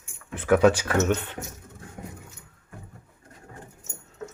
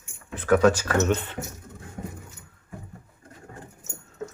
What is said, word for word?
Üst kata çıkıyoruz.